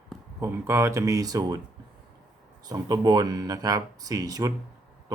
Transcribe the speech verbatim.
ผมก็จะมีสูตรสองตัวบนนะครับสี่ชุด